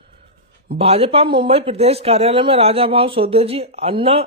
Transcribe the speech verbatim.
भाजपा मुंबई प्रदेश कार्यालय में राजा भाऊ सौदे जी अन्न